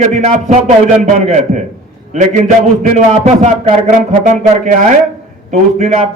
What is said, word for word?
के दिन आप सब बहुजन बन गए थे, लेकिन जब उस दिन वापस आप कार्यक्रम खत्म करके आए तो उस दिन आप